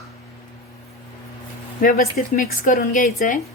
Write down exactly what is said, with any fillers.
व्यवस्थित मिक्स करून घ्यायचं आहे.